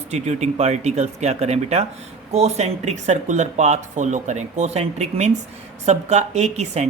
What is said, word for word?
Constituting particles क्या करें बेटा, कोसेंट्रिक सर्कुलर पाथ फॉलो करें। कोसेंट्रिक मीन्स सबका एक ही सेंटर